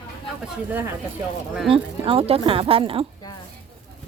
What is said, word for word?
เอากระชีเลือหางกระจอกออกมาเอาจะหาพันเอา